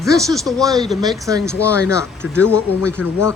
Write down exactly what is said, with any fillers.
This is the way to make things line up, to do it when we can work